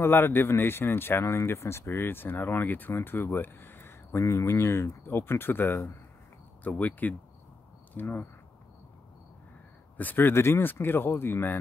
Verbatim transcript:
A lot of divination and channeling different spirits, and I don't want to get too into it, but when you, when you're open to the the wicked, you know, the spirit, the demons can get a hold of you, man.